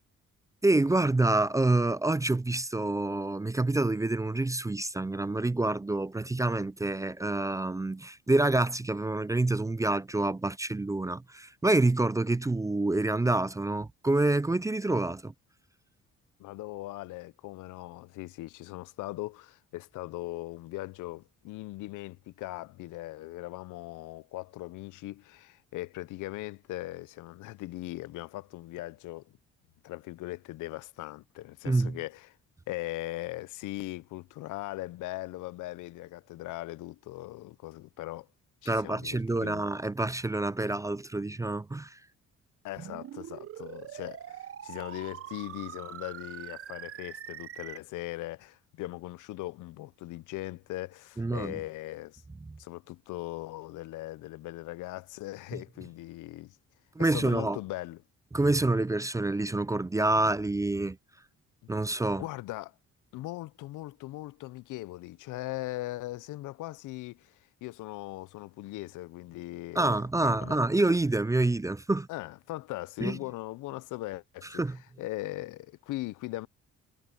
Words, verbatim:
E guarda, eh, oggi ho visto, mi è capitato di vedere un reel su Instagram riguardo praticamente ehm, dei ragazzi che avevano organizzato un viaggio a Barcellona. Ma io ricordo che tu eri andato, no? Come, come ti eri ritrovato? Vado Ale, come no? Sì, sì, ci sono stato, è stato un viaggio indimenticabile. Eravamo quattro amici e praticamente siamo andati lì e abbiamo fatto un viaggio, tra virgolette, devastante, nel senso Mm. che eh, sì, culturale, bello, vabbè, vedi la cattedrale, tutto, cose- però ci Però siamo divertiti. Barcellona è Barcellona peraltro, diciamo. Esatto, esatto, cioè ci siamo divertiti, siamo andati a fare feste tutte le sere, abbiamo conosciuto un botto di gente Immagino. e s- soprattutto delle, delle belle ragazze e quindi è Come stato molto sono, bello. come sono le persone lì? Sono cordiali? Non so. Guarda, molto molto molto amichevoli, cioè sembra quasi... Io sono, sono pugliese, Ah, quindi ah, ah, io idem, io idem. ah, fantastico, buono, buono a sapersi. Eh, qui, qui da me